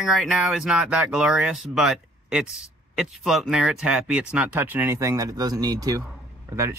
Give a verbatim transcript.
right now is not that glorious, but it's it's floating there. It's happy. It's not touching anything that it doesn't need to, or that it